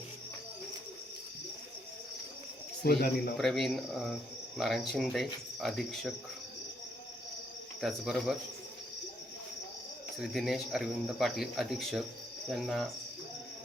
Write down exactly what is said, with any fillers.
प्रवीण नारायण शिंदे अधीक्षक, त्याचबरोबर श्री दिनेश अरविंद पाटील अधीक्षक यांना